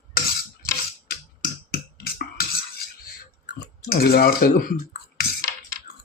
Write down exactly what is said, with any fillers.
ఇది రావట్లేదు.